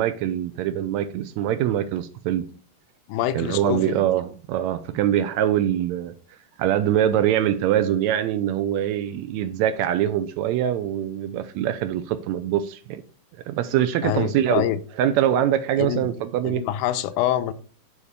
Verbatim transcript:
مايكل تقريبا، مايكل اسمه مايكل مايكل سكوفيلد. كان مايكل هو بي سكوفيلد. اه اه فكان بيحاول آه، على قد ما يقدر يعمل توازن، يعني ان هو ايه يتذاكى عليهم شويه ويبقى في الاخر الخطه ما تبصش يعني. بس مش فاكر ايوه تفاصيل قوي، ايوه. فانت لو عندك حاجه مثلا تفكرني بيها. اللي حصل اه